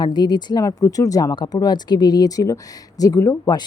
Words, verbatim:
আর দিয়ে দিচ্ছিলাম। আর প্রচুর জামা কাপড়ও আজকে বেরিয়েছিল, যেগুলো ওয়াশ